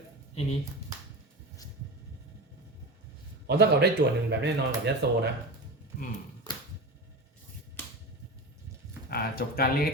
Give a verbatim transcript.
ไอ้นี้อ๋อถ้าเขาได้จวดหนึ่งแบบแน่นอนกับยัสโซนะอืมอ่าจบการเลี้ยง